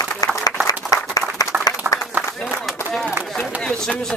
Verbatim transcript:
Sympathy with Susan.